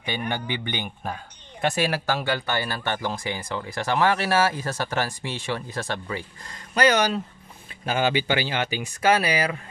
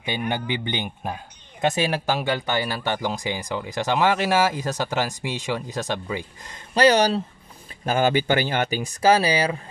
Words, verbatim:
then nagbi-blink na. Kasi nagtanggal tayo ng tatlong sensor. Isa sa makina, isa sa transmission, isa sa brake. Ngayon, nakakabit pa rin yung ating scanner.